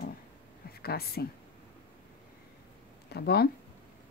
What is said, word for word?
Ó, vai ficar assim. Tá bom?